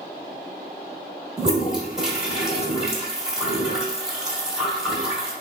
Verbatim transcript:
(no speech)